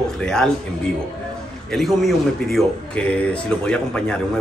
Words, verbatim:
real en vivo. El hijo mío me pidió que si lo podía acompañar en un